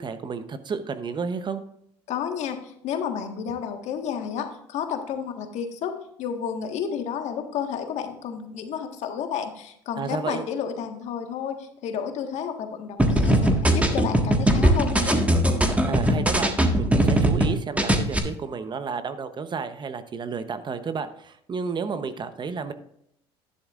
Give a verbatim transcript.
Thể của mình thật sự cần nghỉ ngơi hay không? Có nha, nếu mà bạn bị đau đầu kéo dài á, khó tập trung hoặc là kiệt sức, dù vừa nghỉ thì đó là lúc cơ thể của bạn cần nghỉ ngơi thật sự á bạn. Còn À, nếu ra mà vậy. chỉ lụi tạm thời thôi thì đổi tư thế hoặc là vận động nhẹ sẽ giúp cho bạn cảm thấy khá hơn nha. À, hay đó bạn. Mình cũng sẽ chú ý xem là cái việc đấy của mình nó là đau đầu kéo dài hay là chỉ là lười tạm thời thôi bạn. Nhưng nếu mà mình cảm thấy là